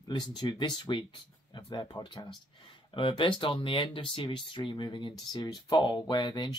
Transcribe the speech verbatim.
listened to this week of their podcast, uh, based on the end of series three moving into series four, where they